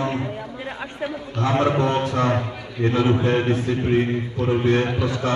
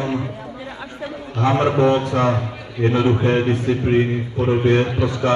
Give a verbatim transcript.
Hammerbox a jednoduché disciplíny v podobě